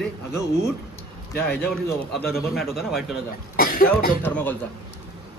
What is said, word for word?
अगं उठ, त्या ह्याच्यावरती जो आपला रबर मॅट होता ना व्हाईट कलरचा, त्यावर झोप थर्माकोलचा.